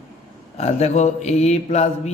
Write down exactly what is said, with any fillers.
আর দেখো এই plus B